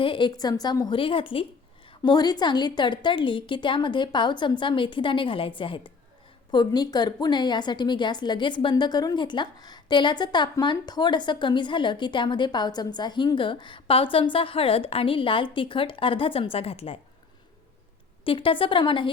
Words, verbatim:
एक चमचा मोहरी घातली। मोहरी चांगली तडतडली की त्यामध्ये पाव चमचा मेथीदाणे घालायचे आहेत। फोडणी करपू नये यासाठी मी गॅस लगेच बंद करून घेतला। तेलाचं तापमान थोडंसं कमी झालं की त्यामध्ये पाव चमचा हिंग, पाव चमचा हळद आणि लाल तिखट अर्धा चमचा घातलाय। तिखटाचं प्रमाणही